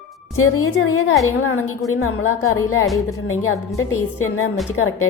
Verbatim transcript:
ചെറിയ ചെറിയ കാര്യങ്ങളാണെങ്കിൽ കൂടി നമ്മൾ ആ കറിയിൽ ആഡ് ചെയ്തിട്ടുണ്ടെങ്കിൽ അതിൻ്റെ ടേസ്റ്റ് തന്നെ അമ്മച്ചി കറക്റ്റായിട്ട്